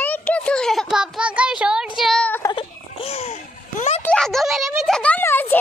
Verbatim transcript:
पापा का शॉर्ट मत लगो मेरे पीछे।